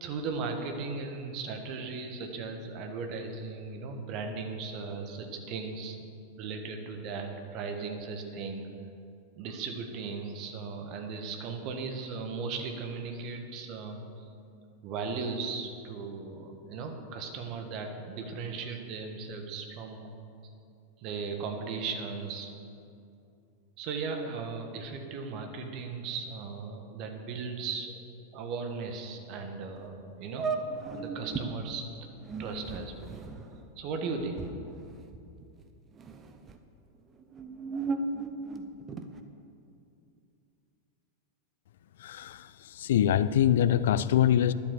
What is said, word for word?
through the marketing and strategies such as advertising, you know, branding, uh, such things related to that, pricing such thing, distributing, so and these companies uh, mostly communicates uh, values to, you know, customer that differentiate themselves from the competitions. So yeah, uh, effective marketings uh, that builds awareness and, uh, you know, the customers trust as well. So what do you think? See, I think that a customer relationship